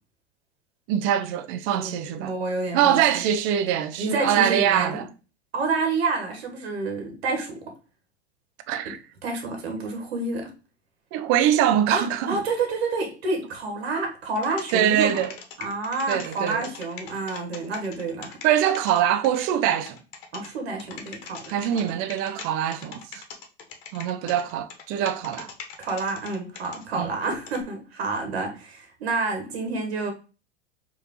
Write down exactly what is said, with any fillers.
你猜不出，你放弃是吧？我我有点。那我再提示一点，是澳大利亚的。澳大利亚的是不是袋鼠？袋鼠好像不是灰的。你回忆一下我们刚刚。哦，对对对对对对，考拉考拉熊。对对对。啊，考拉熊啊，对，那就对了。不是叫考拉或树袋熊。啊，树袋熊对考。还是你们那边叫考拉熊？好像不叫考，就叫考拉。考拉，嗯，好，考拉。好的，那今天就。